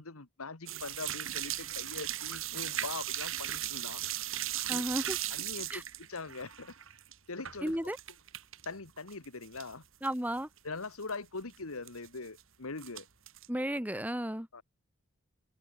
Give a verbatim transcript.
வந்து மேஜிக் பண்றேன் அப்படின்னு சொல்லிட்டு கையை வச்சு பா அப்படிலாம் பண்ணிட்டு இருந்தான். தண்ணி எடுத்து குடிச்சாங்க. தெளிச்சோட தண்ணி தண்ணி இருக்கு தெரியுங்களா? ஆமா. இது நல்லா சூடாகி கொதிக்குது அந்த இது மெழுகு. மெழுகு. ஆ.